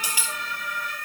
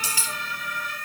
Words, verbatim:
(no speech)